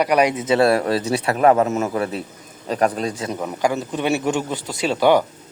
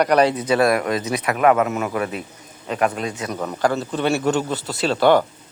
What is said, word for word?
টাকা এই যে জিনিস থাকলো আবার মনে করে দিই এই কাজগুলো দিচ্ছেন করবো, কারণ কুরবানি গরু গোস্ত ছিল তো।